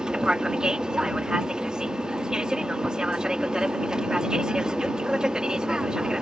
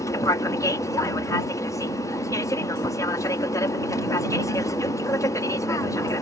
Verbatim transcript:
Parked on the gate, time would have six fifty. Units in, non possiamo lasciare il contatore perché già privati, units in altitude, chiudono certo di inizio per lasciare